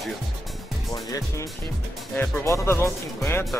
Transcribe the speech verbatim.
Bom dia, gente. É, por volta das onze e cinquenta,